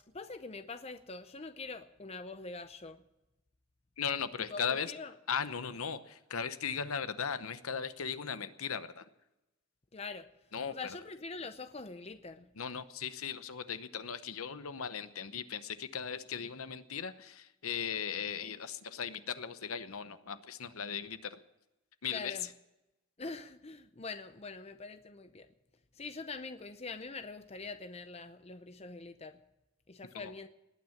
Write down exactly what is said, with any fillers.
Pasa que me pasa esto, yo no quiero una voz de gallo. No, no, no, pero es Tipo, cada vez. prefiero. Ah, no, no, no. Cada vez que digas la verdad, no es cada vez que diga una mentira, ¿verdad? Claro. O No, sea, pero. yo prefiero los ojos de glitter. No, no, sí, sí, los ojos de glitter. No, es que yo lo malentendí. Pensé que cada vez que digo una mentira, eh, eh, o sea, imitar la voz de gallo. No, no. Ah, pues no, la de glitter. Mil Claro. veces. Bueno, bueno, me parece muy bien. Sí, yo también coincido. A mí me re gustaría tener la- los brillos de glitter. Y ya fue No. bien.